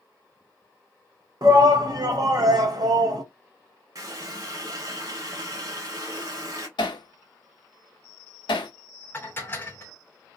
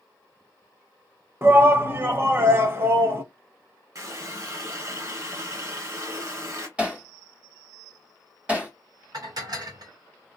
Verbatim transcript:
Drop your asshole.